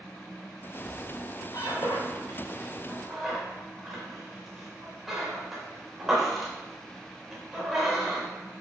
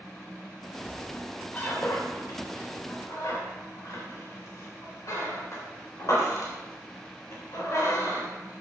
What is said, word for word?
(no speech)